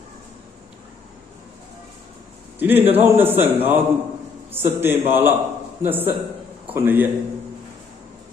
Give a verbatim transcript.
ဒီနေ့၂၀၂၅ခုစက်တင်ဘာလ၂၈ရက်